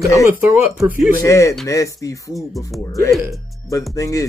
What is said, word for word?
I'm gonna throw up profusely. You had nasty food before, right? Yeah. But the thing is,